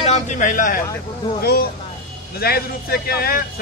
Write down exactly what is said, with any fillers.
नाम की महिला है जो नाजायज रूप से क्या है